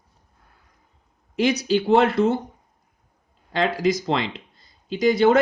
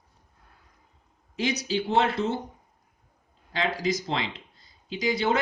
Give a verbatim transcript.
Is equal to at this point. इथे जेवढे